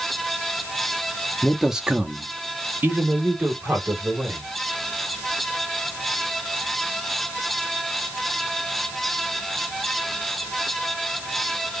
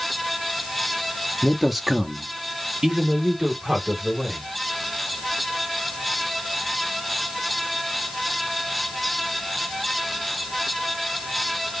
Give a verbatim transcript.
Let us come, even a little part of the way.